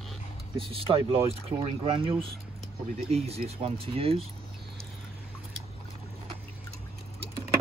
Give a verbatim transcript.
This is stabilised chlorine granules, probably the easiest one to use.